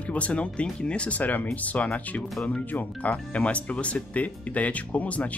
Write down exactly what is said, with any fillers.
que você não tem que necessariamente soar nativo falando um idioma, tá? É mais para você ter ideia de como os nativos